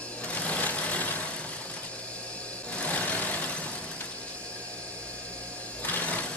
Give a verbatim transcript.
(no speech)